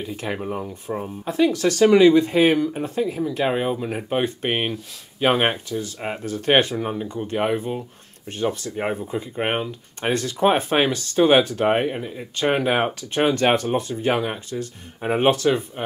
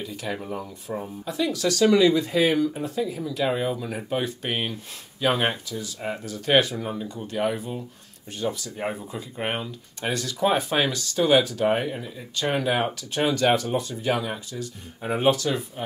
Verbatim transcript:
He came along from, I think, so similarly with him, and I think him and Gary Oldman had both been young actors. At, there's a theatre in London called The Oval, which is opposite the Oval Cricket Ground, and this is quite a famous, still there today, and it, it churned out, it churns out a lot of young actors, mm-hmm. and a lot of